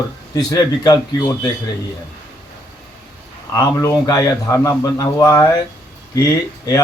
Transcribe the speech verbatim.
तीसरे विकल्प की ओर देख रही है। आम लोगों का यह धारणा बना हुआ है कि